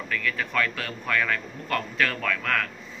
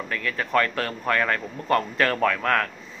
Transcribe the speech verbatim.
อะไรเงี้ยจะคอยเติมคอยอะไรผมเมื่อก่อนผมเจอบ่อยมาก